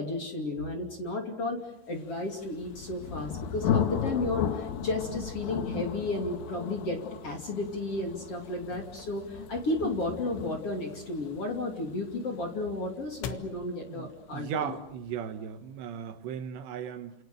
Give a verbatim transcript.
digestion, you know, and it's not at all advised to eat so fast, because half the time your chest is feeling heavy and you probably get acidity and stuff like that. So I keep a bottle of water next to me. What about you? Do you keep a bottle of water so that you don't get a heartburn? Yeah, yeah, yeah. Uh, when I am